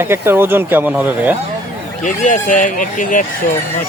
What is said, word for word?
এক একটার ওজন কেমন হবে ভাইয়া? কেজি আছে এক কেজি একশো